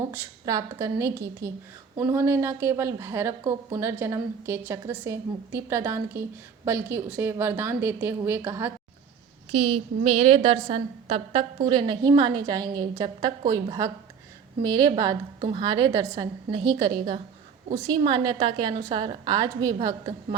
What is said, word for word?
मोक्ष प्राप्त करने की थी। उन्होंने न केवल भैरव को पुनर्जन्म के चक्र से मुक्ति प्रदान की, बल्कि उसे वरदान देते हुए कहा कि मेरे दर्शन तब तक पूरे नहीं माने जाएंगे जब तक कोई भक्त मेरे बाद तुम्हारे दर्शन नहीं करेगा। उसी मान्यता के अनुसार आज भी भक्त